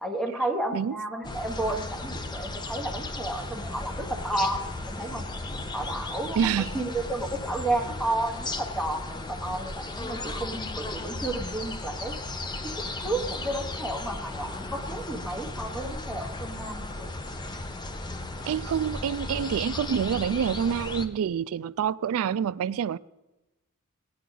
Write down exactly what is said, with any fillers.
Tại vì em thấy ở miền Nam em vô em trải nghiệm em sẽ thấy là bánh xèo ở trong họ làm rất là to, em thấy không? Họ đảo họ chiên vô cho một cái chảo gang to rất là tròn, rất là to như vậy nên chị không cũng chưa hình dung là cái kích thước của cái bánh xèo mà Hà Nội có khác gì mấy so với bánh xèo ở trong Nam. Em không em em thì em không nhớ là bánh xèo trong Nam thì thì nó to cỡ nào, nhưng mà bánh xèo ở